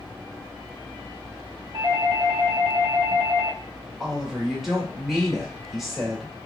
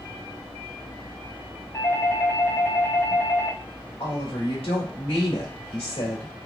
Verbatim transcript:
Oliver, you don't mean it, he said.